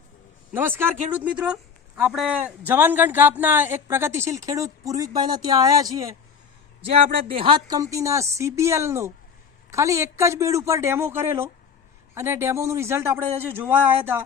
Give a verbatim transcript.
નમસ્કાર ખેડૂત મિત્રો, આપણે જવાનગઢ ગામના એક પ્રગતિશીલ ખેડૂત પૂર્વિકભાઈના ત્યાં આવ્યા છીએ, જે આપણે દેહાત કંપનીના સીબીએલનું ખાલી એક જ બેડ ઉપર ડેમો કરેલો અને ડેમોનું રિઝલ્ટ આપણે આજે જોવા આવ્યા હતા.